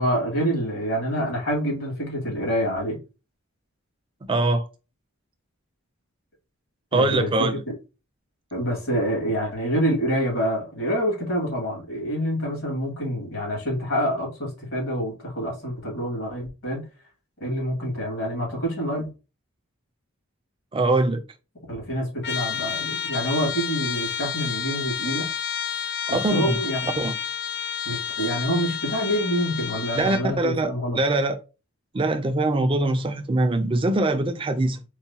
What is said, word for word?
غير ال... يعني انا انا حابب جدا فكره القرايه عليه. اه، هقول لك آه، هقول فكره. بس آه، يعني غير القرايه بقى، القرايه والكتابه طبعا، ايه اللي انت مثلا ممكن يعني عشان تحقق اقصى استفاده وتاخد احسن تجربه من الايباد، ايه اللي ممكن تعمل؟ يعني ما اعتقدش ان الايباد، هقول لك ولا في ناس بتلعب عليه، يعني هو اكيد بيستحمل جيمز تقيله، اه بس طبعا، هو يعني طبعا. مش يعني هو مش بتاع جيمز يمكن، ولا لا لا ولا لا انا كده لا فاهم لا غلط؟ لا لا لا لا، انت فاهم الموضوع ده مش صح تماما، بالذات الايبادات الحديثه.